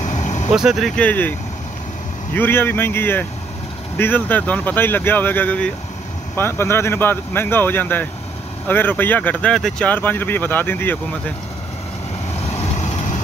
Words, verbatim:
उस तरीके जी यूरिया भी महंगी है, डीजल तो तुहानूं पता ही लग्या होगा कि भी पंद्रह दिन बाद महंगा हो जाता है। अगर रुपया घटता है तो चार पाँच रुपये बता देंदी है हुकूमत।